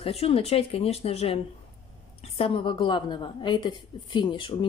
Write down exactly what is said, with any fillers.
Хочу начать, конечно же, с самого главного, а это финиш. У меня